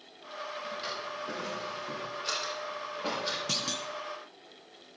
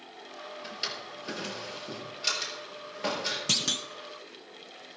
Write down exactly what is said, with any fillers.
(no speech)